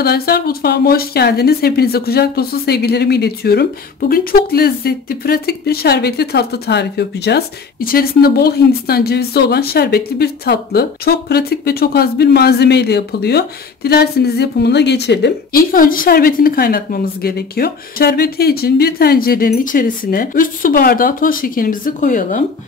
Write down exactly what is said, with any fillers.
Arkadaşlar mutfağıma hoş geldiniz. Hepinize kucak dolusu sevgilerimi iletiyorum. Bugün çok lezzetli, pratik bir şerbetli tatlı tarifi yapacağız. İçerisinde bol Hindistan cevizi olan şerbetli bir tatlı. Çok pratik ve çok az bir malzeme ile yapılıyor. Dilerseniz yapımına geçelim. İlk önce şerbetini kaynatmamız gerekiyor. Şerbeti için bir tencerenin içerisine üç su bardağı toz şekerimizi koyalım.